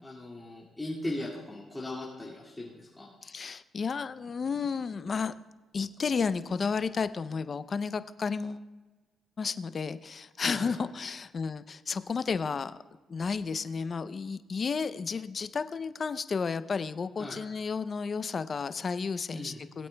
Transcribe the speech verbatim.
あの、インテリアとかもこだわったりはしてるんですか？いや、うーん、まあ、インテリアにこだわりたいと思えばお金がかかりますので、あの、うん、そこまではないですね。まあ、い家じ自宅に関してはやっぱり居心地はい。のよの良さが最優先してくる